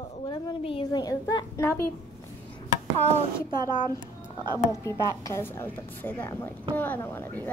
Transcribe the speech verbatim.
What I'm going to be using is that nappy. I'll keep that on. I won't be back because I was about to say that. I'm like, no, I don't want to be back.